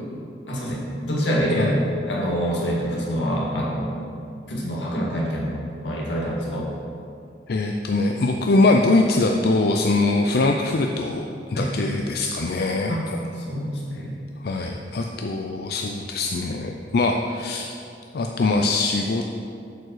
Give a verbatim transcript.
あ、すいません。どちらで選び、あの、そういった靴は、あの、靴の博覧会みたいなのは行かれたんですか？えーっとね、僕、まあ、ドイツだと、その、フランクフルトだけですかね。あ、そうなんですね。はい。あと、そうですね。まあ、あと、まあ、仕事